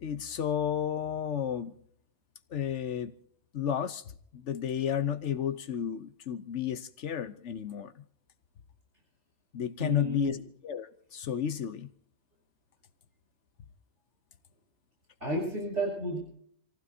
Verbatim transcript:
it's so uh, lost that they are not able to to be scared anymore. They cannot be Mm, scared so easily. I think that would